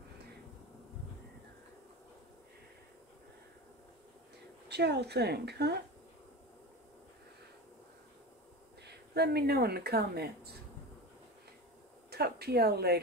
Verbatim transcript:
What y'all think, huh? Let me know in the comments. Talk to y'all later.